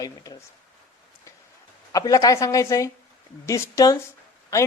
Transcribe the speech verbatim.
Five metres. आपल्याला काय सांगायचं आहे, डिस्टन्स आणि